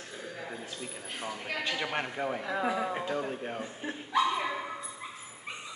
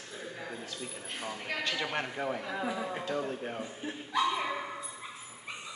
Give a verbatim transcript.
Then this weekend I'm calling like, I changed my mind, I'm going. Oh. I totally go.